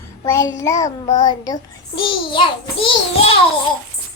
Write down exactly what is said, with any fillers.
വെള്ളം പോന്നു